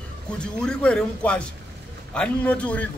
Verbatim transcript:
kuti uri kwere mukwasha hani noti uriko